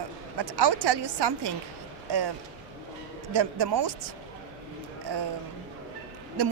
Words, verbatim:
But I will tell you something. Uh, the the most. Um,